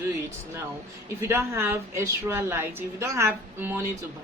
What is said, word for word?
do it now. If you don't have extra light, if you don't have money to buy